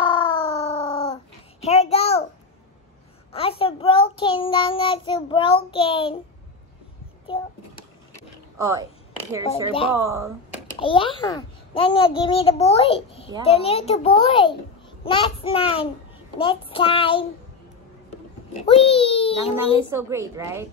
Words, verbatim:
Oh, here we go. I'm so broken. I'm so broken. Oh, here's oh, your that, ball. Yeah. Then you give me the boy. Yeah. The little boy. Next time. Next time. Whee! Nang Nang is so great, right?